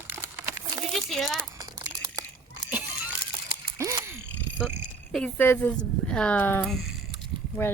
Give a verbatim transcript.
Did you see that? He says it's uh